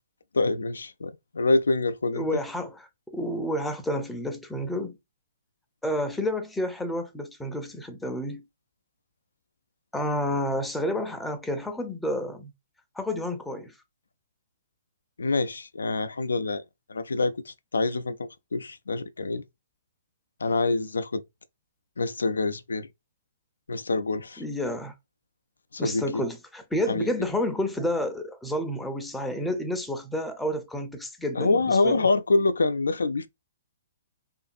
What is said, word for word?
طيب ماشي طيب. الرايت وينجر خد انت. وح... وهاخد انا في الليفت وينجر. آه في لعبه كتير حلوه في الليفت وينجر في تاريخ الدوري. آه بس غالبا ح... اوكي هاخد آه، هاخد يوهان كرويف. ماشي آه الحمد لله، انا في لاعب كنت عايزه فانت ما خدتوش، ده شيء جميل. انا عايز اخد مستر جاريس بيل، مستر جولف يا مستر صديقي جولف. بجد بجد حوار حبيبي. الجولف ده ظلم قوي الصراحه، الناس الناس واخداه اوت اوف كونتكست جدا هو هو بالنسبه لهم. الحوار كله كان دخل بيه